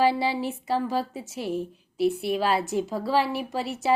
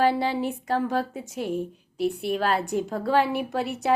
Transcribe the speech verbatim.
ભગવાનના નિષ્કામ ભક્ત છે તે સેવા જે ભગવાનની પરિચાર